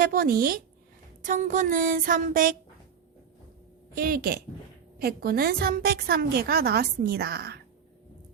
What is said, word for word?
해보니 천구는 삼백일 개, 백구는 삼백삼 개가 나왔습니다.